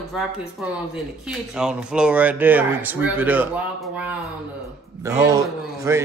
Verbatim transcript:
drop his crumbs in the kitchen. On the floor right there, right, we can sweep it up. Walk around the, the whole room.